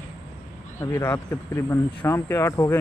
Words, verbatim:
अभी रात के तकरीबन शाम के आठ हो गए।